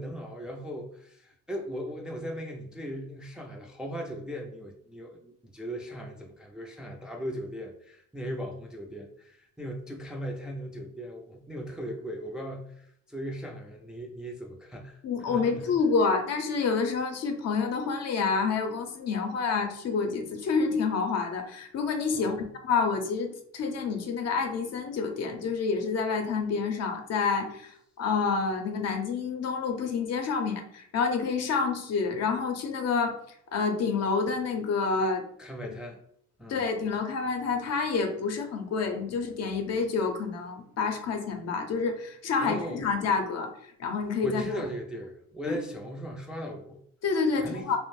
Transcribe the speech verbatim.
能熬。然后，哎，我我那我再问一个，你对那个上海的豪华酒店，你有你有你觉得上海人怎么看？比如说上海 W 酒店，那也是网红酒店，那种就看外滩那种酒店，我那种特别贵，我不知道作为一个上海人，你你怎么看？我我没住过，但是有的时候去朋友的婚礼啊，还有公司年会啊，去过几次，确实挺豪华的。如果你喜欢的话，我其实推荐你去那个爱迪森酒店，就是也是在外滩边上，在呃那个南京东路步行街上面。然后你可以上去，然后去那个呃顶楼的那个看外滩，嗯。对，顶楼开外滩，它也不是很贵，你就是点一杯酒，可能八十块钱吧，就是上海正常哦，价格。然后你可以在那，我知道这个地儿，我在小红书上刷到过，对对对，挺我还没